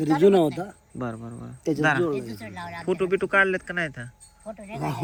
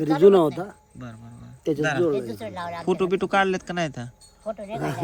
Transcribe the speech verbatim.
जुना होता. बरं बरं बरं. त्याच्यात जोड फोटो बिटो काढलेत का नाही?